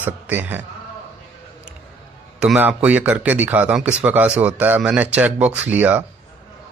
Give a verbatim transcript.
सकते हैं। तो मैं आपको ये करके दिखाता हूँ किस प्रकार से होता है। मैंने चेक बॉक्स लिया